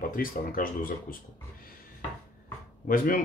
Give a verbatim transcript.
по триста на каждую закуску. Возьмем